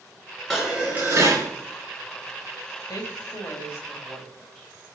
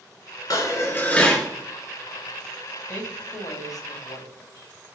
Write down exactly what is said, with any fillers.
Tempo com eles de volta.